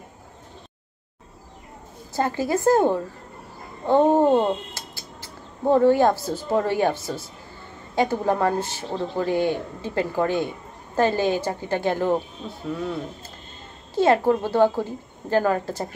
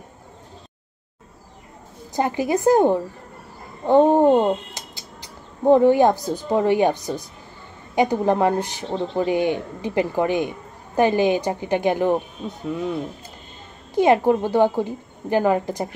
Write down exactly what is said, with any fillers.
চাকরি গেছে ওর? ও বড়ই আফসোস, বড়ই আফসোস। এতগুলা মানুষ ওর উপরে ডিপেন্ড করে, তাইলে চাকরিটা গেল। হুম কি আর করবো, দোয়া করি যেন আরেকটা চাকরি